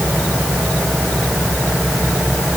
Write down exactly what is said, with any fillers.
(no speech)